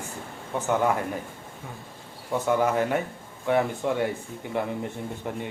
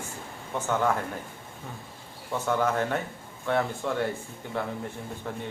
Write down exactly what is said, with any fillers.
পচা রাহে নাই পচা রাহে নাই কয় আমি চরে আইছি কিংবা আমি মেশিন বেচবার নিয়ে